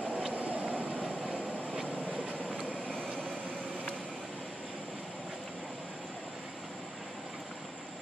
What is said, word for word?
(no speech)